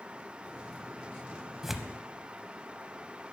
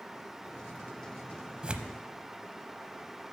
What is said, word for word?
(no speech)